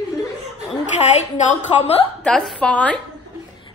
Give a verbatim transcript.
Okay, no comment. That's fine.